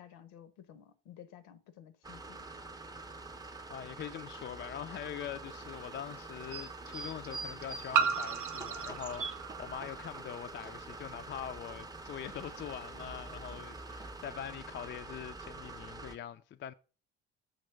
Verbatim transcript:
家长就不怎么，你的家长不怎么亲近啊，也可以这么说吧。然后还有一个就是我当时初中的时候可能比较喜欢玩打游戏，然后我妈又看不得我打游戏，就哪怕我作业都做完了，然后在班里考的也是前几名这个样子，但